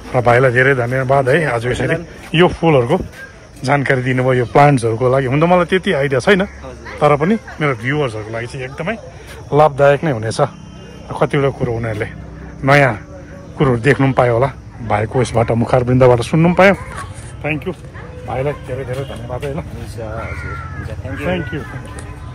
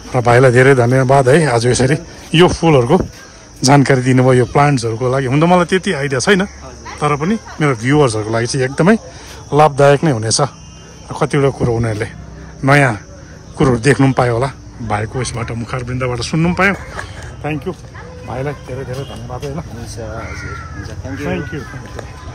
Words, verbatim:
र भाइलाई धेरै धन्यवाद है आज यसरी यो फुलहरूको जानकारी दिनुभयो यो प्लान्ट्सहरूको लागि। हुन त मलाई त्यति आइडिया छैन तर पनि मेरो भ्युवर्सहरूको लागि चाहिँ एकदमै लाभदायक नै हुनेछ। कतिवटा कुरो उनीहरूले नयाँ कुरोहरू देख्नु पनि पायो होला भाइको यसबाट मुखारबिन्दबाट सुन्नु पनि पायो। थ्याङ्क यू भाइलाई धेरै धेरै धन्यवाद है ल। Thank you.